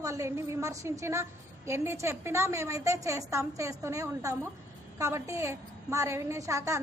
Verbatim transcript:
వాళ్ళు ఎన్ని విమర్శించినా ఎన్ని చెప్పినా మేమైతే చేస్తాం, చేస్తూనే ఉంటాము. కాబట్టి మా రెవెన్యూ శాఖ